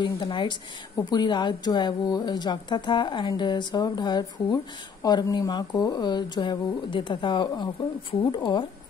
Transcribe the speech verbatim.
during the nights, वो पूरी रात जो है वो जागता था एंड सर्व्ड हर फूड, और अपनी माँ को जो है वो देता था फूड और